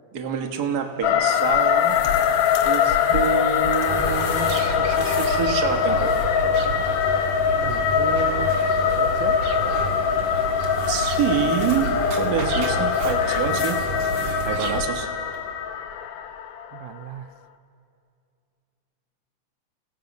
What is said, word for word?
Déjame le echo una pensada. Este... Ya la tengo. Sí, puede decirse. Hay acción, sí. Hay balazos.